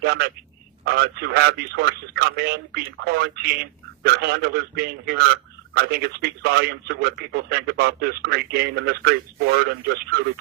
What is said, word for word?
pandemic uh, to have these horses come in, be in quarantine, their handlers being here. I think it speaks volumes to what people think about this great game and this great sport, and just truly